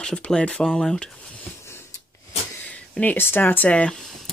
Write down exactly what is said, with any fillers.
have played Fallout. We need to start uh,